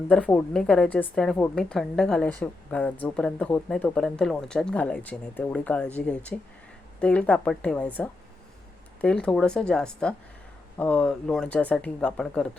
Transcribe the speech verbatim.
नंतर फोडणी करायची असते आणि फोडणी थंड घालायची, जोपर्यंत होत नाही तोपर्यंत लोणच्यात घालायची नाही, तेवढी काळजी घ्यायची. तेल तापत ठेवायचं. तेल थोडंसं जास्त लोणच्यासाठी आपण करतो